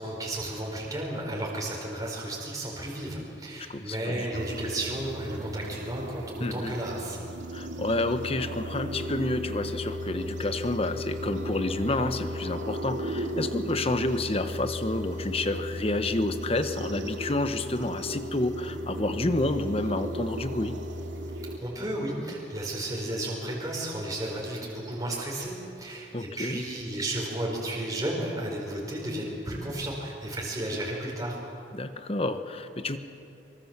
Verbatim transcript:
qui sont souvent plus calmes, alors que certaines races rustiques sont plus vives. Je co ce que Mais l'éducation et le contact humain comptent Mmh autant que la mh. race. Ouais, OK, je comprends un petit peu mieux, tu vois? C'est sûr que l'éducation, bah, c'est comme pour les humains, hein, c'est le plus important. Est-ce qu'on peut changer aussi la façon dont une chèvre réagit au stress en l'habituant justement assez tôt à voir du monde ou même à entendre du bruit? On peut, oui, la socialisation précoce rend les chèvres adultes beaucoup moins stressées. Et OK. puis, les chevreaux habitués jeunes à des nouveautés deviennent plus confiants et faciles à gérer plus tard. D'accord. Mais tu